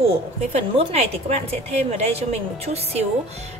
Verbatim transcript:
Của cái phần mướp này thì các bạn sẽ thêm vào đây cho mình một chút xíu